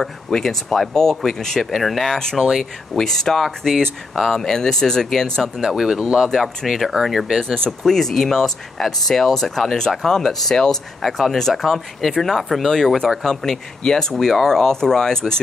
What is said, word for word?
We can supply bulk, we can ship internationally, we stock these, um, and this is again something that we would love the opportunity to earn your business. So please email us at sales at cloud ninja dot com. That's sales at cloud ninja dot com. And if you're not familiar with our company, yes, we are authorized with